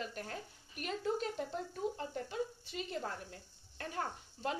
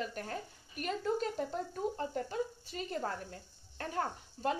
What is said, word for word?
करते हैं tier two के पेपर टू और पेपर थ्री के बारे में। एंड हाँ, वन